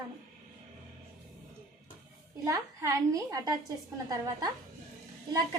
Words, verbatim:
ఇలా హ్యాండ్ని అటాచ్ చేసుకున్న తర్వాత ఇలా